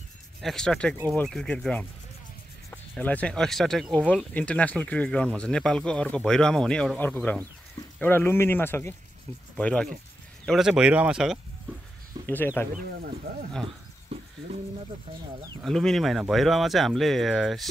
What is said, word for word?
एक्स्ट्राटेक oval cricket ground, यसलाई चाहिँ एक्स्ट्राटेक oval international cricket ground भन्छ। नेपालको अर्को भैरवामा हुने एउटा अर्को ग्राउन्ड, एउटा लुम्बिनीमा छ कि भैरवा के एउटा चाहिँ भैरवामा छ, यो चाहिँ यताको लुम्बिनीमा त छैन होला। लुम्बिनीमा होइन, भैरवामा चाहिँ हामीले